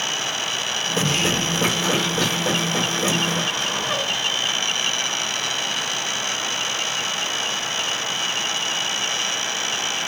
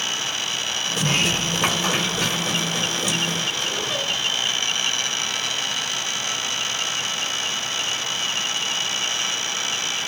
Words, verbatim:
(no speech)